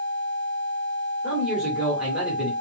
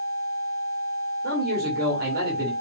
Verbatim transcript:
Some years ago, I might have been